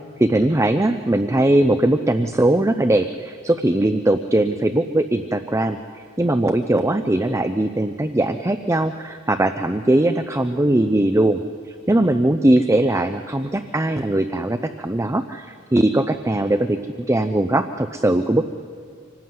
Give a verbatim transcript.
Thì thỉnh thoảng á, mình thấy một cái bức tranh số rất là đẹp xuất hiện liên tục trên Facebook với Instagram, nhưng mà mỗi chỗ á, thì nó lại ghi tên tác giả khác nhau hoặc là thậm chí á, nó không có ghi gì luôn. Nếu mà mình muốn chia sẻ lại mà không chắc ai là người tạo ra tác phẩm đó, thì có cách nào để có thể kiểm tra nguồn gốc thật sự của bức